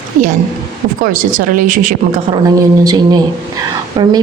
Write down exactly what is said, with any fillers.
Yan. Of course, it's a relationship, magkakaroon ng union sa inyo eh. Or maybe